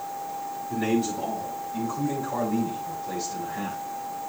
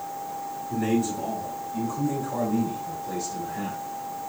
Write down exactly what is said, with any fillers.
The names of all, including Carlini, were placed in the hat.